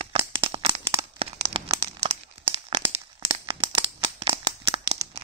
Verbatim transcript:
(no speech)